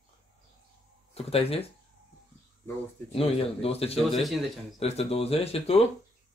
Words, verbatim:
Tu cât ai zis? două sute cincizeci. Nu, el două sute cincizeci. două sute cincizeci. trei sute douăzeci și tu?